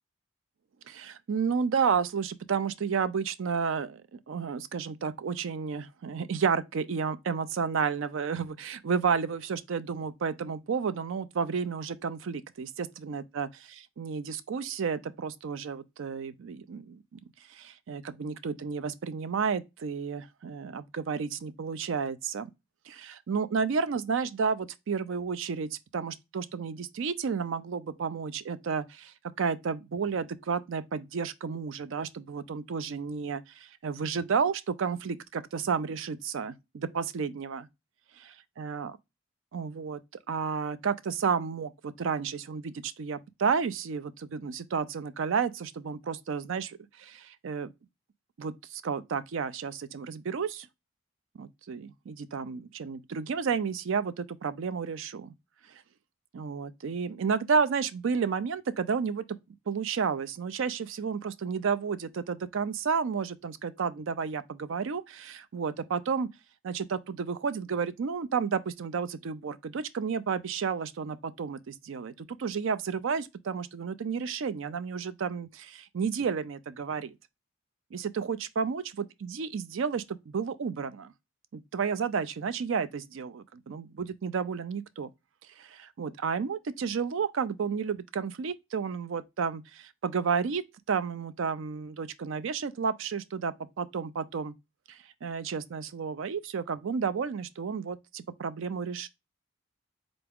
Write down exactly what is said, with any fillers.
Ну да, слушай, потому что я обычно, э, скажем так, очень, э, ярко и эм эмоционально вы вы вываливаю всё, что я думаю по этому поводу, ну, вот во время уже конфликта. Естественно, это не дискуссия, это просто уже вот, э, и, м, э, как бы никто это не воспринимает, и, э, обговорить не получается. Ну, наверно, знаешь, да, вот в первую очередь, потому что то, что мне действительно могло бы помочь- это какая-то более адекватная поддержка мужа, да, чтобы вот он тоже не, э, выжидал, что конфликт как-то сам решится до последнего. Э, вот, а как-то сам мог вот раньше, если он видит, что я пытаюсь, и вот г ситуация накаляется, чтобы он просто, знаешь, э, вот сказал: "Так, я щас с этим разберусь, вот, и иди там чем-нибудь другим займись, я вот эту проблему решу". Вот, и иногда, знаешь, были моменты, когда у него это получалось, но чаще всего он просто не доводит это до конца. Он может там сказать: "Ладно, давай я поговорю". Вот, а потом, значит, оттуда выходит, говорит: "Ну, там, допустим, да, вот с этой уборкой дочка мне пообещала, что она потом это сделает". И тут уже я взрываюсь, потому что говорю: "Ну, это не решение". Она мне уже там неделями это говорит. Если ты хочешь помочь, вот иди и сделай, чтоб было убрано. Это твоя задача, иначе я это сделаю, как бы, ну, будет недоволен никто. Вот, а ему это тяжело, как бы он не любит конфликты, он вот там поговорит, там ему там дочка навешает лапши, что да, по потом потом, э, честное слово, и всё, как бы он довольный, что он вот типа проблему реш